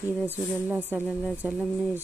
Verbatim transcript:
कि रसूलुल्लाह सल्लल्लाहु अलैहि वसल्लम ने